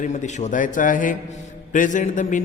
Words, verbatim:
मध्ये शोधायचा आहे. Present the meaning